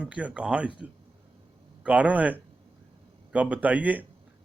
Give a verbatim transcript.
क्या कहाँ इस कारण है, कब बताइए।